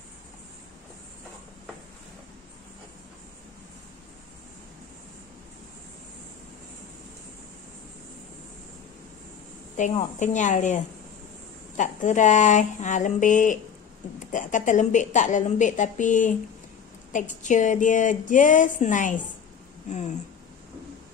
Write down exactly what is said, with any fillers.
Tengok kenyal dia. Tak kerai, ha, lembik. Kata lembik taklah lembik, tapi tekstur dia just nice. Hmm.